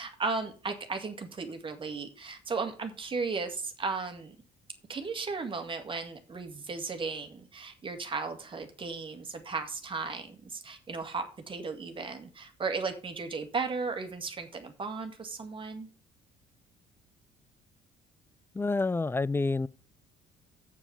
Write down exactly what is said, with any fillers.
Um, I, c- I can completely relate. So I'm, I'm curious, um, can you share a moment when revisiting your childhood games and pastimes, you know, hot potato even, where it like made your day better or even strengthen a bond with someone? Well, I mean